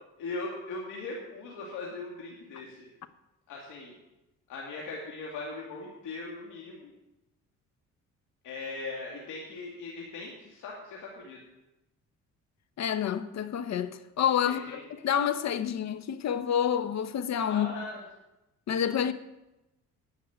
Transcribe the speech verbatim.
Eu, eu me recuso a fazer um drink desse. Assim, a minha caipirinha vai um limão inteiro no mínimo. É, e tem que, e, e tem que sa- ser sacudido. É, não, tá correto. Ou eu vou ter que dar uma saidinha aqui que eu vou, vou fazer a um. Ah, Mas depois